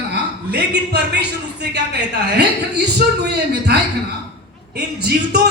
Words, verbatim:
लेकिन परमेश्वर उससे क्या कहता है? ईश्वर इन जीवितों